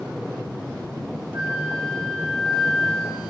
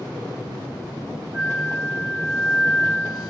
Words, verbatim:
(no speech)